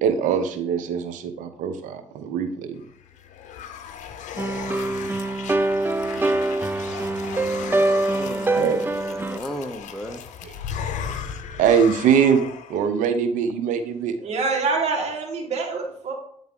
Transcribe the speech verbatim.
And honestly, that says some shit about profile on the replay. Hey, you feel me? Or you make that bit, you make that bit. Yeah, y'all gotta add me back. What the fuck?